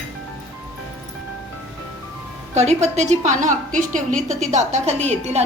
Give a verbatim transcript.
कढीपत्त्याची पानं अख्खीच ठेवली तर ती दाताखाली येतील